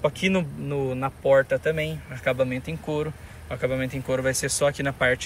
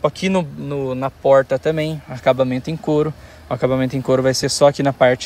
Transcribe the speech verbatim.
Aqui no, no, na porta também, acabamento em couro. O acabamento em couro vai ser só aqui na parte